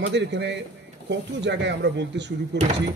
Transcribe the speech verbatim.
আমাদের এখানে কত জায়গায় আমরা বলতে শুরু করেছি